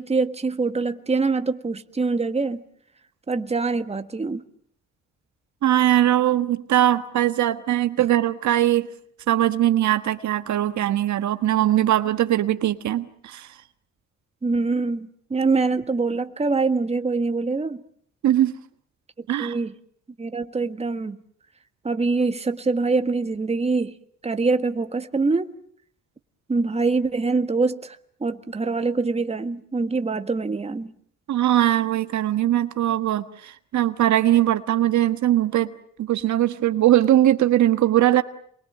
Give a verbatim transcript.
इतनी अच्छी फ़ोटो लगती है ना, मैं तो पूछती हूँ जगह, पर जा नहीं पाती हूँ। हाँ यार, वो इतना फंस जाते हैं। एक तो घरों का ही समझ में नहीं आता क्या करो क्या नहीं करो। अपने मम्मी पापा तो फिर भी ठीक है। हम्म यार मैंने तो बोल रखा है भाई, मुझे कोई नहीं बोलेगा, क्योंकि मेरा तो एकदम अभी ये सबसे भाई अपनी जिंदगी करियर पे फोकस करना है। भाई बहन दोस्त और घर वाले कुछ भी कहें, उनकी बातों में नहीं आना। हाँ यार, वही करूंगी मैं तो। अब अब फर्क ही नहीं पड़ता मुझे इनसे। मुंह पे कुछ ना कुछ फिर बोल दूंगी तो फिर इनको बुरा लग